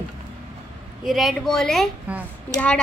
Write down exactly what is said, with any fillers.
ये red ball है, हाँ। जहाँ